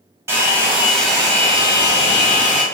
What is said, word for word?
(no speech)